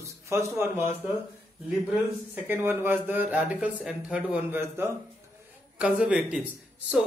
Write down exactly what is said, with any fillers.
first one was the liberals, second one was the radicals, and third one was the conservatives. So